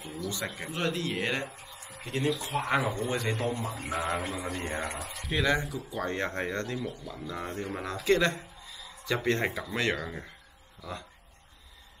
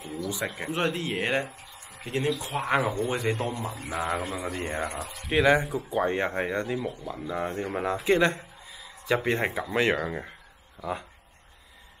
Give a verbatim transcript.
好食嘅。咁所以啲嘢咧，你見啲框啊好鬼死多紋啊咁樣嗰啲嘢啦嚇。跟住咧個櫃啊係有啲木紋啊啲咁樣啦。跟住咧入邊係咁樣樣嘅，啊，